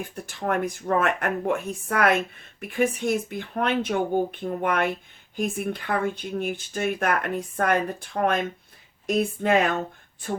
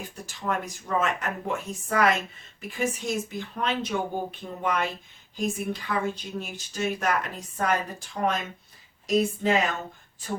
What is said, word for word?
if the time is right. And what he's saying, because he is behind your walking away, he's encouraging you to do that, and he's saying the time is now to